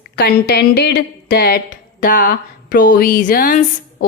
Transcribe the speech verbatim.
contended that the provisions